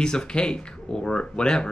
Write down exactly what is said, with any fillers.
piece of cake or whatever.